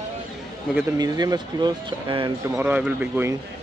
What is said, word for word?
because the museum is closed and tomorrow I will be going